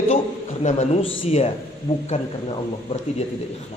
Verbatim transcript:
itu karena manusia, bukan karena Allah. Berarti dia tidak ikhlas.